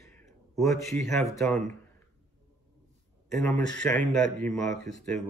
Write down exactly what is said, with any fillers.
what ye have done. And I'm ashamed that ye, Marcus Devil.